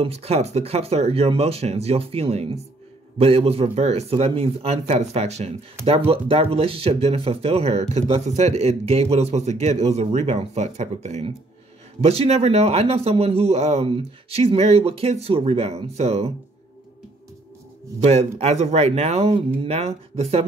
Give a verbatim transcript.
Those cups, the cups are your emotions, your feelings, but it was reversed. So that means unsatisfaction. That that relationship didn't fulfill her because, like I said, it gave what it was supposed to give. It was a rebound fuck type of thing. But you never know. I know someone who, um, she's married with kids to a rebound. So, but as of right now, now the seven